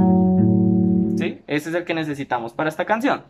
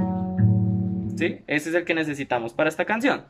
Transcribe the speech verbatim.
¿Sí? Ese es el que necesitamos para esta canción.